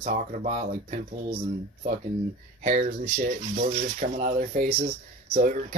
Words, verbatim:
talking about, like pimples and fucking hairs and shit, boogers coming out of their faces. So it